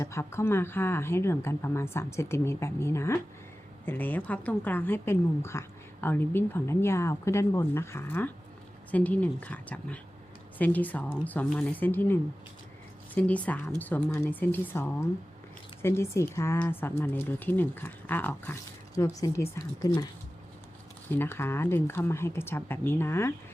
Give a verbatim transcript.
พับเข้ามาค่ะให้เหลื่อมกันประมาณสามเซนติเมตรแบบนี้นะเสร็จแล้วพับตรงกลางให้เป็นมุมค่ะเอาริบบิ้นฝั่งด้านยาวขึ้นด้านบนนะคะเส้นที่หนึ่งค่ะจับมาเส้นที่สองสวมมาในเส้นที่หนึ่งเส้นที่สามสวมมาในเส้นที่สองเส้นที่สี่ค่ะสอดมาในรูที่หนึ่งค่ะอ้าออกค่ะรวบเส้นที่สามขึ้นมานี่นะคะดึงเข้ามาให้กระชับแบบนี้นะ